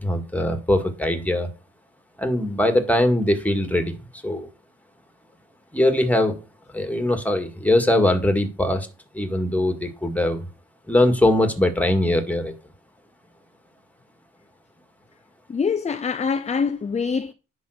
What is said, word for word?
or the perfect idea, and by the time they feel ready. So yearly have uh, you know sorry years have already passed, even though they could have learned so much by trying earlier, I think. Yes, I, I, and wait.